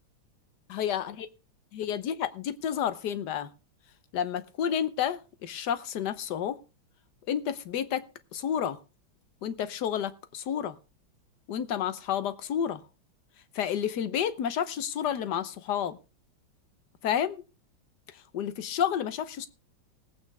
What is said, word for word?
هي هي هي دي دي بتظهر فين بقى؟ لما تكون انت الشخص نفسه اهو، انت في بيتك صورة، وانت في شغلك صورة، وانت مع اصحابك صورة، فاللي في البيت ما شافش الصورة اللي مع الصحاب، فاهم؟ واللي في الشغل ما شافش.